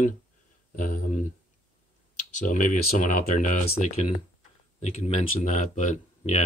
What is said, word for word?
Um, so maybe if someone out there knows, they can they can mention that. But yeah.